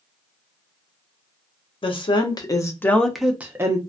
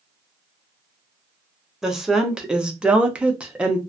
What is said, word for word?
The scent is delicate and